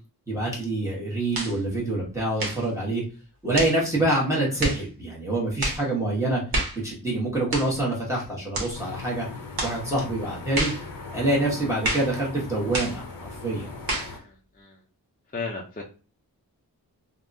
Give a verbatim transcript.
يبعت لي ريل والّا فيديو والّا بتاع واقعد أتفرّج عليه، والاقي نفسي بقى عمّال أتسحب، يعني هو ما فيش حاجة معيّنة بتشدّني، ممكن أكون أصلًا أنا فتحت عشان أبُص على حاجة واحد صاحبي بعتها لي، ألاقي نفسي بعد كده دخلت في دوّامة حرفيًا. إمم، إمم. فعلًا، فعلًا.